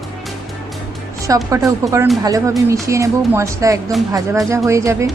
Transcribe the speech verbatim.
সবকটা উপকরণ ভালোভাবে মিশিয়ে নেব। মশলা একদম ভাজা ভাজা হয়ে যাবে।